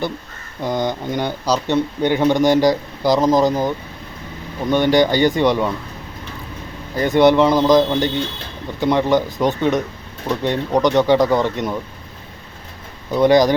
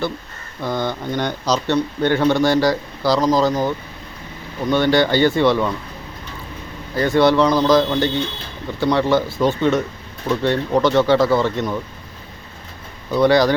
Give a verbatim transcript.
അങ്ങനെ R P M variation വരുന്നതിൻ്റെ കാരണം എന്ന് പറയുന്നത് ഒന്നതിൻ്റെ I S C വാൽവാണ്. I S C വാൽവാണ് നമ്മുടെ വണ്ടിക്ക് കൃത്യമായിട്ടുള്ള സ്ലോ സ്പീഡ് കൊടുക്കുകയും ഓട്ടോ ചോക്കായിട്ടൊക്കെ വർക്ക് ചെയ്യുന്നത്. അതുപോലെ അതിന്